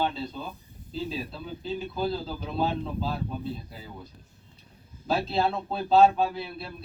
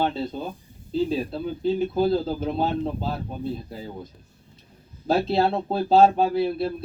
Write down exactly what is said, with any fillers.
છો પિંડે તમે પિંડ ખોજો તો બ્રહ્માંડનો પાર પામી શકાય એવો છે. બાકી આનો કોઈ પાર પામી એમ કેમ